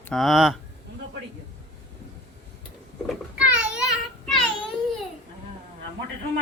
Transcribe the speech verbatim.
હા મોટે